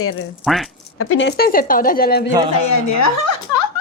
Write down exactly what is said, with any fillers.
Tapi next time saya tahu dah jalan pergi saya ni.